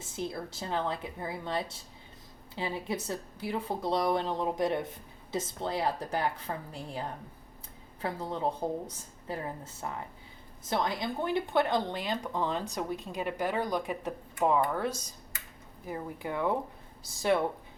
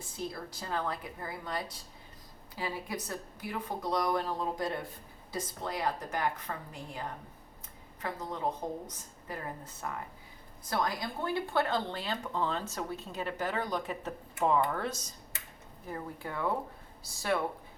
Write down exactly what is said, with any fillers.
sea urchin. I like it very much. And it gives a beautiful glow and a little bit of display out the back from the, um, from the little holes that are in the side. So I am going to put a lamp on so we can get a better look at the bars. There we go. So